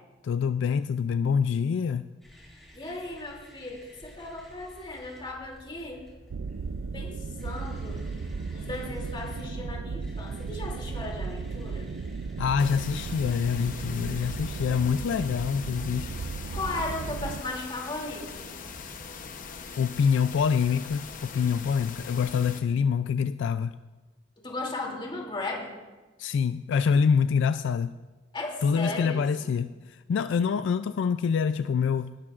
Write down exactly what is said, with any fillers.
Tudo bem, tudo bem, bom dia. E aí, meu filho, o que você estava fazendo? Eu estava aqui pensando nos desenhos que eu assistia na minha infância. Você já assistiu Hora de Aventura? Ah, já assisti, é, aventura, já assisti, era muito legal, inclusive. Qual era o teu personagem favorito? Opinião polêmica, opinião polêmica. Eu gostava daquele limão que gritava. Tu gostava do Lemon Grab? Sim, eu achava ele muito engraçado. É Toda vez que ele sério isso? aparecia. Não, eu não, eu não tô falando que ele era tipo o meu.